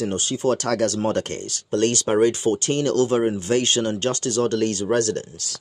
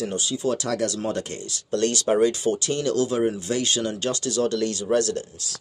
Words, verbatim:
In Osifo Ataga's murder case, police parade fourteen over invasion on Justice Orderly's residence.